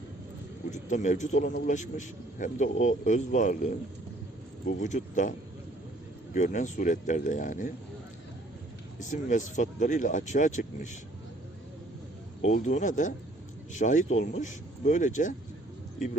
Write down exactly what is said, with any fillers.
vücutta mevcut olana ulaşmış, hem de o öz varlığın bu vücutta görünen suretlerde yani isim ve sıfatlarıyla açığa çıkmış olduğuna da şahit olmuş. Böylece